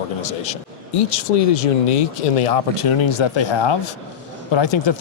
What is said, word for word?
organization. Each fleet is unique in the opportunities that they have, but I think that